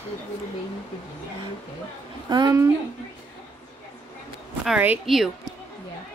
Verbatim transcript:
Um. All right, you.